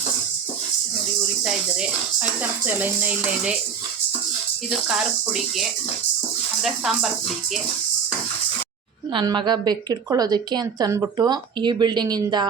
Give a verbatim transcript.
ನೋಡಿ ಉರಿತಾ ಇದ್ದಾರೆ. ಕಾಯ್ತಾ ಆಗ್ತಾಯಿಲ್ಲ, ಇನ್ನೂ ಇಲ್ಲೇ ಇದೆ. ಇದು ಖಾರದ ಪುಡಿಗೆ ಅಂದರೆ ಸಾಂಬಾರು ಪುಡಿಗೆ. ನನ್ನ ಮಗ ಬೆಕ್ಕಿಡ್ಕೊಳ್ಳೋದಕ್ಕೆ ಅಂತ ಅಂದ್ಬಿಟ್ಟು ಈ ಬಿಲ್ಡಿಂಗಿಂದ